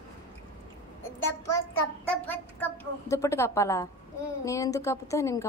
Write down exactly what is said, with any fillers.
దుప్పటి కప్పాలా? నేను ఎందుకు కప్పుతా? నేను